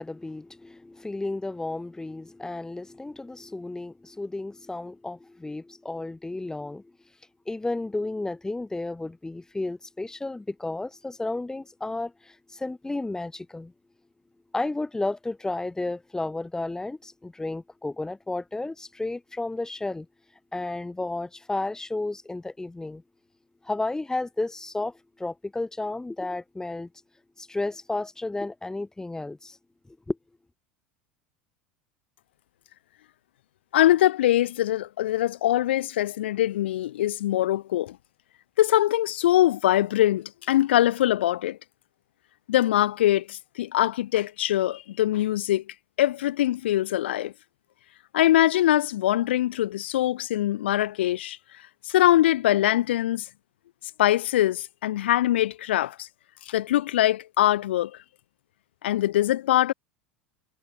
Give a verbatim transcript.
the beach, feeling the warm breeze, and listening to the soothing, soothing sound of waves all day long. Even doing nothing there would be feel special because the surroundings are simply magical. I would love to try their flower garlands, drink coconut water straight from the shell, and watch fire shows in the evening. Hawaii has this soft tropical charm that melts stress faster than anything else. Another place that has, that has always fascinated me is Morocco. There's something so vibrant and colorful about it. The markets, the architecture, the music, everything feels alive. I imagine us wandering through the souks in Marrakesh, surrounded by lanterns, spices, and handmade crafts that look like artwork. And the desert part